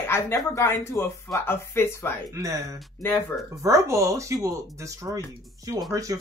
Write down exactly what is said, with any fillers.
I've never gotten into a, a fist fight. Nah. Never. Verbal, she will destroy you. She will hurt your